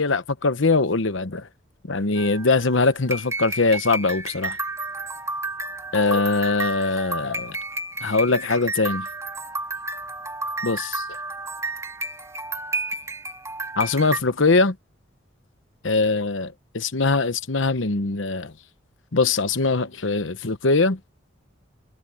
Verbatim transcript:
لا، فكر فيها وقول لي بعدها. يعني دي هسيبها لك انت تفكر فيها، هي صعبة أوي بصراحة. أه... هقول لك حاجة تاني. بص، عاصمة أفريقية. أه... اسمها اسمها من أه... بص، عاصمة أف- أفريقية